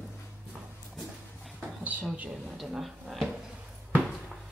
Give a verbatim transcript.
I showed you, I don't know. Right.